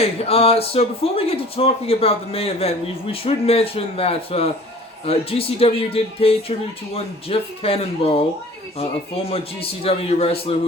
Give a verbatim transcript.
Okay, uh, so before we get to talking about the main event, we, we should mention that uh, uh, G C W did pay tribute to one Jeff Cannonball, uh, a former G C W wrestler who